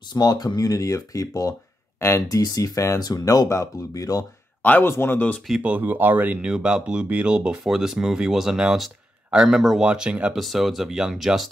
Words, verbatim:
small community of people and D C fans who know about Blue Beetle. I was one of those people who already knew about Blue Beetle before this movie was announced. I remember watching episodes of Young Justice